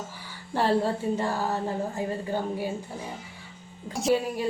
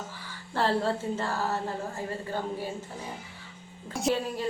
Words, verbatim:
ನಲ್ವತ್ತರಿಂದ ನಲ್ವ ಐವತ್ತು ಗ್ರಾಮ್ಗೆ ಅಂತಲೇ ಬಿರಿಯಾನಿಗೆಲ್ಲ